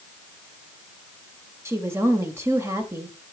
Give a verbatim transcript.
She was only too happy.